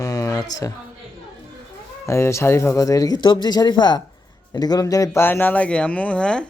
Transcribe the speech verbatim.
আচ্ছা আরে শরীফা কত এটা কি তবজি শরীফা এটি গরম জানি পায়ে না লাগে আম্মু হ্যাঁ